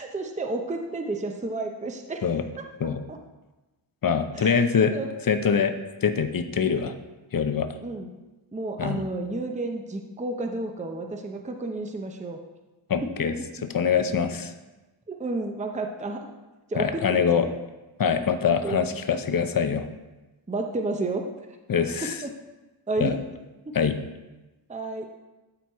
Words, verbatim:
そして送ってでしょ、スワイプして。そうそうまあとりあえずセットで出て行ってみるわ、夜は。うん。もう、うん、あの有言実行かどうかを私が確認しましょう。OK です。ちょっとお願いします。うん、分かった。じゃあ、はい、姉子、はい、また話聞かせてくださいよ。待ってますよ。です。はい。はい。はい。